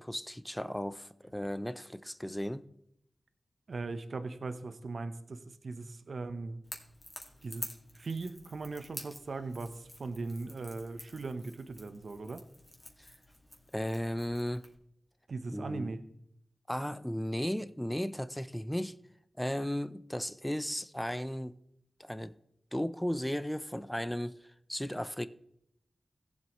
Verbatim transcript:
Post-Teacher auf äh, Netflix gesehen? Äh, ich glaube, ich weiß, was du meinst. Das ist dieses, ähm, dieses Vieh, kann man ja schon fast sagen, was von den äh, Schülern getötet werden soll, oder? Ähm, Dieses Anime. ah, nee, nee, tatsächlich nicht. Ähm, das ist ein, eine Doku-Serie von einem Südafrikanischen